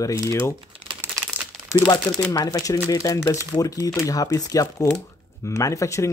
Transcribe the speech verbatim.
अरे ये हो। फिर बात करते हैं manufacturing date and best four की, तो यहाँ पे इसकी आपको मैन्युफैक्चरिंग